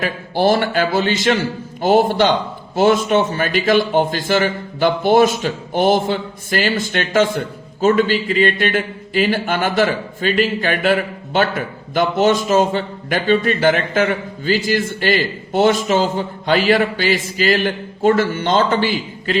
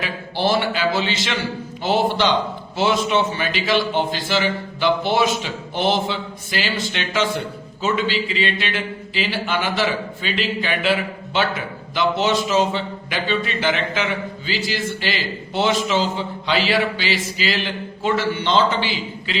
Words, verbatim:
on abolition of the post of medical officer, the post of same status could be created in another feeding cadre, but the post of deputy director, which is a post of higher pay scale, could not be created